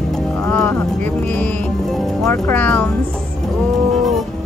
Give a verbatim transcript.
Oh, give me more crowns. Oh.